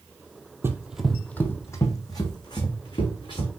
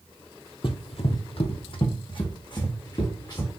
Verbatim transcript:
(no speech)